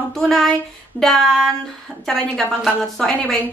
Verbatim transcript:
tunai dan caranya gampang banget. So anyway,